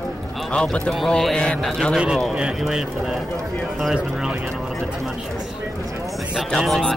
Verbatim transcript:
Oh, but the roll and another roll. Yeah, he waited for that. Thor's been rolling in a little bit too much. The double